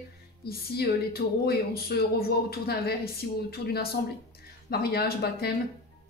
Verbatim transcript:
ici euh, les taureaux, et on se revoit autour d'un verre ici, autour d'une assemblée. Mariage, baptême,